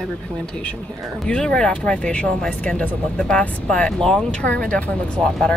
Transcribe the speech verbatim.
hyperpigmentation here. Usually right after my facial, my skin doesn't look the best, but long term, it definitely looks a lot better.